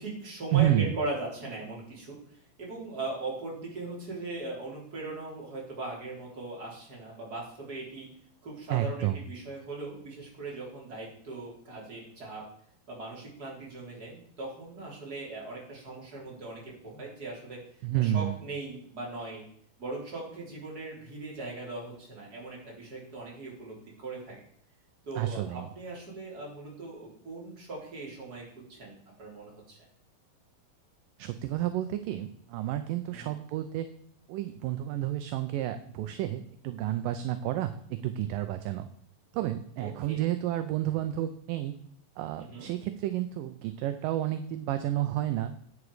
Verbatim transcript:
ঠিক সময়ে হুম। বের করা যাচ্ছে না এমন কিছু। এবং আ অপরদিকে হচ্ছে যে আ অনুপ্রেরণাও হয়তোবা আগের মতো আসছে না বা বাস্তবে এটি খুব সাধারণ একদম। একটি বিষয় হলেও বিশেষ করে যখন দায়িত্ব, কাজের চাপ বা মানসিক ক্লান্তি জমে যায়, তখন না আসলে অ্যা অনেকটা সমস্যার মধ্যে অনেকে পোহায় যে আসলে আ হুম। শখ নেই বা নয়। বরং শখকে জীবনের ভিড়ে জায়গা দেওয়া হচ্ছে না। এমন একটা বিষয় কিন্তু অনেকেই উপলব্ধি করে থাকেন। তো আসলেই। আপনি আসলে আ মূলত কোন শখে সময় খুঁজছেন আপনার মনে হচ্ছে? সত্যি কথা বলতে কি, আমার কিন্তু হু, শখ হু। বলতে ওই বন্ধু-বান্ধবের সঙ্গে আ বসে একটু গান-বাজনা করা, একটু গিটার বাজানো। তবে এখন ওকে। যেহেতু আর বন্ধু-বান্ধব নেই, আ হু, হু। সেই ক্ষেত্রে কিন্তু গিটারটাও অনেকদিন বাজানো হয় না।